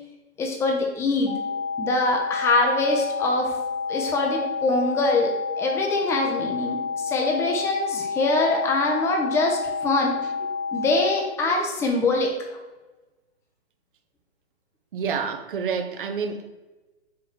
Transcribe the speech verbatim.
is for the Eid, the harvest of is for the Pongal. Everything has meaning. Celebrations here are not just fun, they are symbolic. Yeah, correct. I mean,